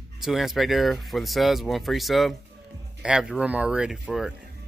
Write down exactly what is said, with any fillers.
Two hands back there for the subs, one free sub. I have the room already for it.